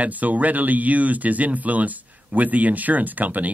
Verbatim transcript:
had so readily used his influence with the insurance company